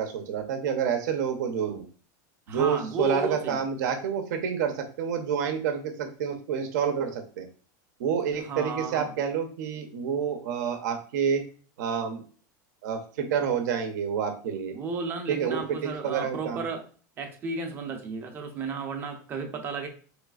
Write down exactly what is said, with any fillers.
सोच रहा था कि अगर ऐसे लोगों को जोड़ूं जो हाँ, वो सोलार वो का सही। काम जाके वो फिटिंग कर सकते हैं, वो ज्वाइन कर सकते हैं, उसको इंस्टॉल कर सकते हैं। वो एक तरीके से आप हाँ, कह लो कि वो अ, आपके फिटर हो जाएंगे वो आपके लिए। वो ना, ठीक है, लेकिन वो आपको सर फिटिंग्स वगैरह का प्रॉपर काम। एक्सपीरियंस बंदा चाहिएगा सर उसमें ना, वरना कभी पता लगे